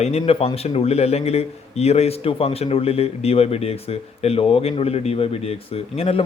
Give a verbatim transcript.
സൈനിൻ്റെ ഫംഗ്ഷൻ്റെ ഉള്ളിൽ അല്ലെങ്കിൽ E raise to ഫംഗ്ഷൻ്റെ ഉള്ളിൽ D Y by D X, ലോഗിൻ്റെ ഉള്ളിൽ D Y by D X, ഇങ്ങനെയെല്ലാം